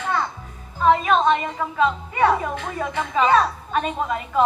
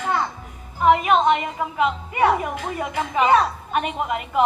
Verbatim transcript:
啊，哎呦哎呦感覺，哎呦哎呦感覺，安尼我甲你講。